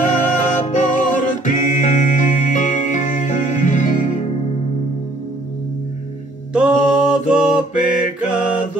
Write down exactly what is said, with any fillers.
por ti. Todo pecado